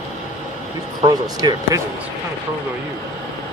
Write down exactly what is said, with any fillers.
These crows are scared of pigeons. What kind of crows are you?